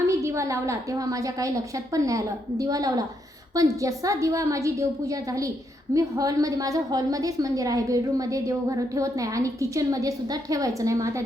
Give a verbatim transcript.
मी दिवा लावला तेव्हा माझ्या काही लक्षात पण नाही आलं. दिवा लावला पण जसा दिवा माझी देवपूजा झाली, मी हॉलमध्ये, माझं हॉलमध्येच मंदिर आहे, बेडरूममध्ये देवघर ठेवत नाही आणि किचनमध्ये सुद्धा ठेवायचं नाही. मग आता